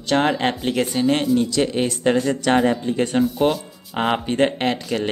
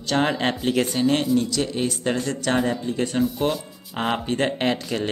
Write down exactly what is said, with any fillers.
चार एप्लीकेशन है नीचे, इस तरह से चार एप्लीकेशन को आप इधर ऐड कर ले।